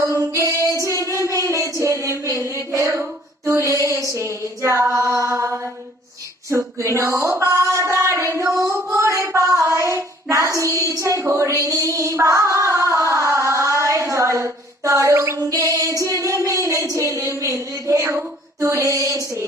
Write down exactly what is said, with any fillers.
গঙ্গে ঝিলমিল ঝিলমিল ঢেউ তুলে এসে যায়, শুকনো পাতার নূপুর পায়ে নাচিছে ঘূর্ণি বায়। জল তরঙ্গে ঝিলমিল ঝিলমিল ঢেউ তুলে এসে